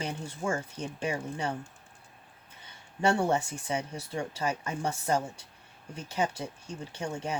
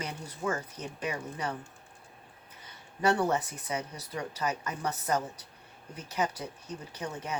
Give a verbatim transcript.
a man whose worth he had barely known. Nonetheless, he said, his throat tight, I must sell it. If he kept it, he would kill again.